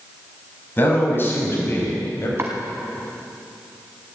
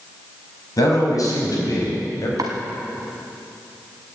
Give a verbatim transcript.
That always seemed to me everything.